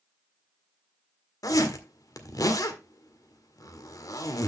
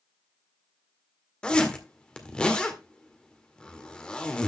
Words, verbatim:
(no speech)